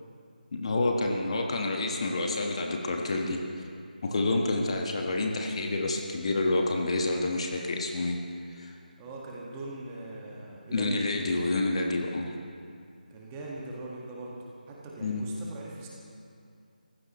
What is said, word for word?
هو كان هو كان رئيس من الرؤساء بتاعت الكارتيل دي، وكلهم كانوا تع- شغالين تحت ايد الراس الكبير اللي هو كان بيظهر ده، مش فاكر اسمه ايه. اه كانت دون آه، دون ايلادي. ايلادي ودون ايلادي اه. كان جامد الراجل ده برضه، حتى يعني مم. كوستافر عرف